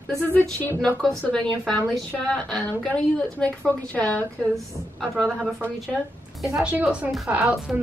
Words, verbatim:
This is a cheap knockoff Sylvania Families chair, and I'm going to use it to make a froggy chair because I'd rather have a froggy chair. It's actually got some cutouts in